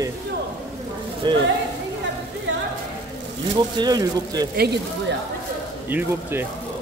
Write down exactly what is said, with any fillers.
네. 일곱째요, 일곱째. 애기 누구야? 일곱째.